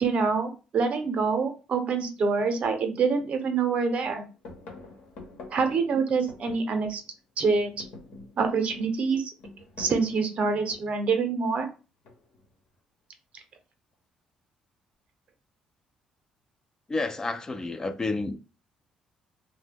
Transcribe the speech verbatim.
You know, letting go opens doors I didn't even know were there. Have you noticed any unexpected opportunities since you started surrendering more? Yes, actually, I've been